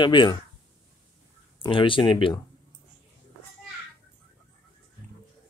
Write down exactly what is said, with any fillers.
Bil, ni habisin ni Bil.